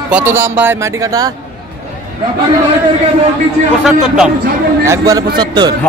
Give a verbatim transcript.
কত দাম ভাই মাটি কাটা? পঁচাত্তর দাম, একবারে পঁচাত্তর।